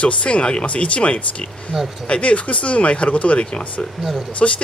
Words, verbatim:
せんあげます。いちまいにつき。なるほど。はい、で複数枚貼ることができます。なるほど。そして